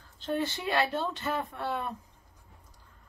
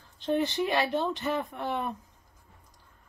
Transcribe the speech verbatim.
So you see, I don't have uh,